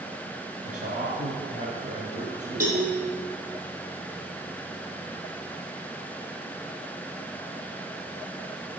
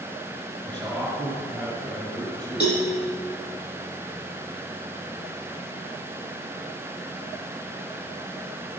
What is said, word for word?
So I'll put that for two.